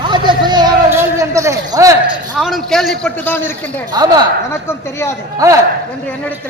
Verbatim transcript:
வேள்வி என்பதை நானும் கேள்விப்பட்டுதான் இருக்கின்றேன். எனக்கும் தெரியாது என்று என்னிடத்தில்